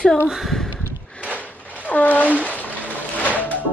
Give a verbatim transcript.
So, um,